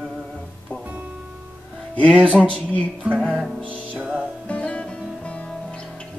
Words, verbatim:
Isn't he precious?